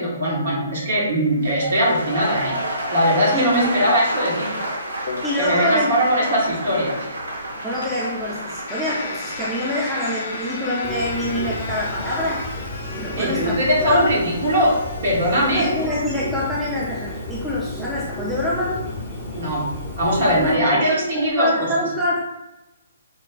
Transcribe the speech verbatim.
Bueno, bueno, es que mm, estoy alucinada, ¿eh? La verdad es que no me esperaba esto de ti. Y luego no me paro con estas historias. No, no queréis con estas historias, pues es que a mí no me dejan en el ridículo ni me me cada palabra. ¿No te he dejado ridículo? Perdóname. El director también nos deja ridículos, Susana, ¿estamos de broma? No, vamos a ver, María, hay que distinguir las cosas.